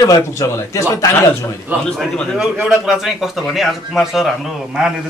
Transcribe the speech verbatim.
भए पुग्छ मलाई त्यसमै तानिहाल्छु मैले। एउटा कुरा चाहिँ कस्तो भने आज कुमार सर हाम्रो महानिर्देशक